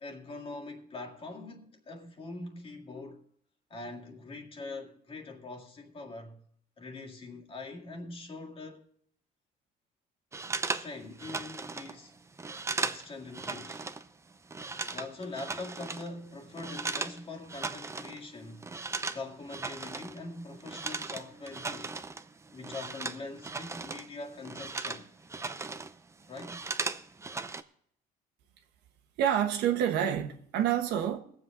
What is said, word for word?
ergonomic platform with a full keyboard and greater greater processing power, reducing eye and shoulder strain even in these extended trips. And also laptops are the preferred device for content creation, document editing and professional software use, which often blends with media consumption, right? Yeah, absolutely right. And also,